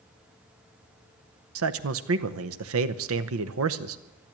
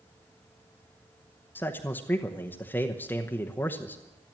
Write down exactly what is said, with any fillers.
Such most frequently is the fate of stampeded horses.